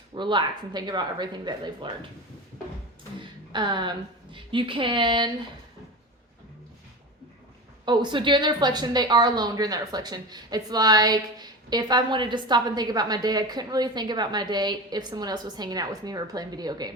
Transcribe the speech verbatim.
relax and think about everything that they've learned. Um, you can, oh, so during the reflection, they are alone during that reflection. It's like, if I wanted to stop and think about my day, I couldn't really think about my day if someone else was hanging out with me or playing video games.